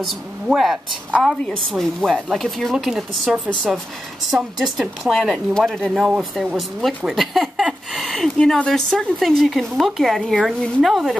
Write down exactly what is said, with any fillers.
was wet, obviously wet. Like if you're looking at the surface of some distant planet and you wanted to know if there was liquid. You know, there's certain things you can look at here and you know that it